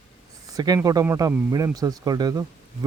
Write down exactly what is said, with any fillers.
second ಕೋಟ ಮಟ್ಟ medium size quality ಅದು